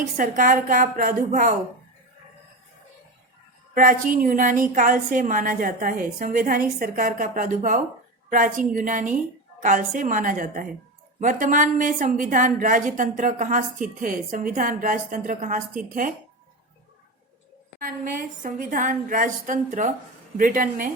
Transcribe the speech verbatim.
सरकार का प्रादुर्भाव प्राचीन यूनानी काल से माना जाता है। संवैधानिक सरकार का प्रादुर्भाव प्राचीन यूनानी काल से माना जाता है। वर्तमान में संविधान राजतंत्र कहाँ स्थित है? संविधान राजतंत्र कहाँ स्थित है? वर्तमान में संविधान राजतंत्र ब्रिटेन में